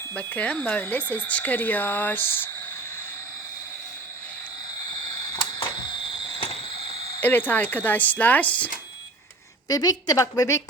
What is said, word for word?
Bakın böyle ses çıkarıyor. Evet arkadaşlar. Bebek de bak bebek